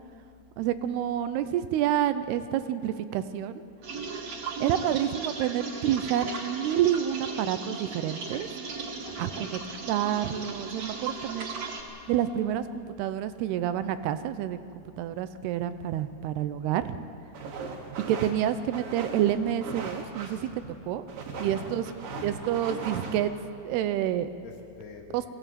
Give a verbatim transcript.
O sea, como no existía esta simplificación, era padrísimo aprender a utilizar mil y un aparatos diferentes, a conectarlos. O sea, me acuerdo también de las primeras computadoras que llegaban a casa, o sea, de computadoras que eran para, para el hogar, y que tenías que meter el eme ese dos, no sé si te tocó, y estos, estos disquetes, eh, este, dos